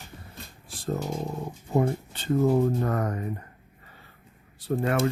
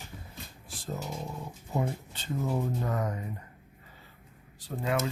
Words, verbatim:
So zero point two zero nine. So now we